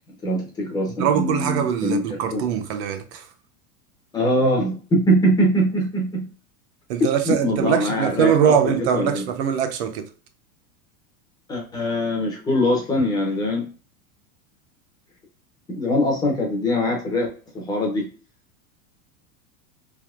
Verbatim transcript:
أنتوا لو تفتكروا أصلًا ضربوا كل حاجة بال الكرتون بالكرتون خلّي بالك. آه. أنت مالكش أنت الموضوع مالكش في معايا الأفلام رايح الرعب، خالص أنت ما جدًا لكش في الأفلام الأكشن كده. آآ مش كُلّه أصلًا، يعني زمان زمان أصلًا كانت الدنيا معايا في الرايق في الحوارات دي.